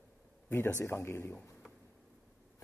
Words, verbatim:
wie das Evangelium.